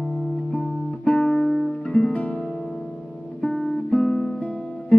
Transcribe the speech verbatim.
(no speech)